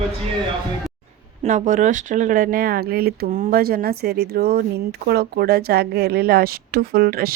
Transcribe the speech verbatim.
ನಾವು ಬರೋ ಅಷ್ಟರೊಳಗಡೆ ಆಗಲಿ ಇಲ್ಲಿ ತುಂಬ ಜನ ಸೇರಿದ್ರು, ನಿಂತ್ಕೊಳ್ಳೋಕೆ ಕೂಡ ಜಾಗ ಇರಲಿಲ್ಲ, ಅಷ್ಟು ಫುಲ್ ರಶ್